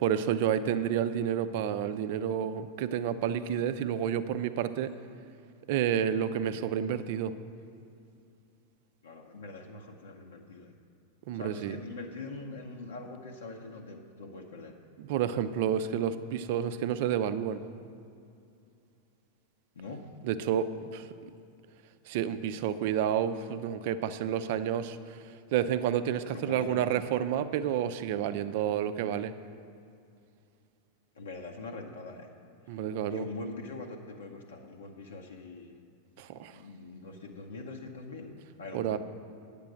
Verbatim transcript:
Por eso yo ahí tendría el dinero para el dinero que tenga para liquidez y luego yo por mi parte eh, lo que me sobra invertido. Claro, en verdad es más opción invertido. Hombre, sí. Invertir en, en algo que sabes que no te, te lo puedes perder. Por ejemplo, es que los pisos es que no se devalúan. ¿No? De hecho, si un piso, cuidado, aunque pasen los años, de vez en cuando tienes que hacerle alguna reforma, pero sigue valiendo lo que vale. En verdad es una rentada, ¿eh? Hombre, claro. Y un buen piso, ¿cuánto te puede costar? Un buen piso así... doscientos mil, trescientos mil. Por ahí.